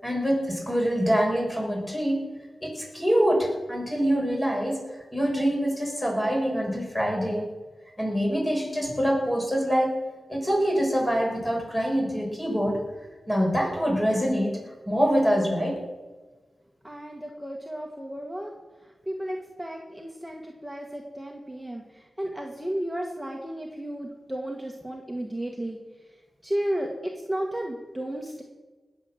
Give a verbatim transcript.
And with a squirrel dangling from a tree, it's cute until you realize your dream is just surviving until Friday. And maybe they should just put up posters like, it's okay to survive without crying into your keyboard. Now that would resonate more with us, right? And the culture of overwork. People expect instant replies at ten p m and assume you are slacking if you don't respond immediately. Chill, it's not a doomsday.